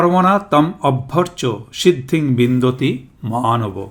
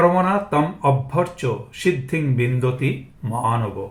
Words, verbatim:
কর্মণা তম অভ্যর্চ্য সিদ্ধিং বিন্দতি মানব।